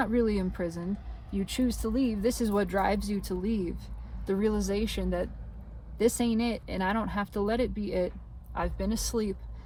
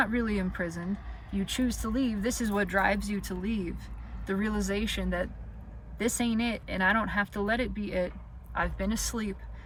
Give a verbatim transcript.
not really imprisoned. You choose to leave. This is what drives you to leave. The realization that this ain't it, and I don't have to let it be it. I've been asleep.